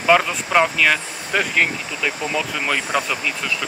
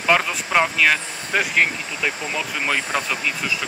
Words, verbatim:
bardzo sprawnie, też dzięki tutaj pomocy moi pracownicy, szczególnie